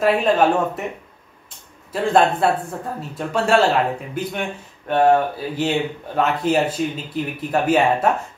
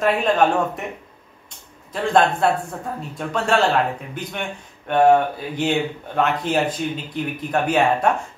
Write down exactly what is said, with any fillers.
सत्रह ही लगा लो हफ्ते, चलो ज्यादा से ज्यादा सत्रह नहीं, चलो पंद्रह लगा लेते हैं। बीच में आ, ये राखी, अर्शी, निक्की विक्की का भी आया था,